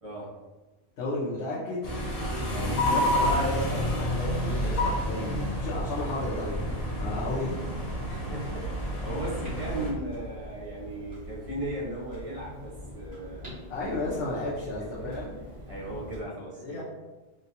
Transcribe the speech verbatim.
اه دوري متأكد عشان حاضر ده هقول هو بس كان يعني كان في نية ان هو يلعب بس ايوه لسه ما لعبش يا اسطى فاهم. ايوه هو كده خلاص.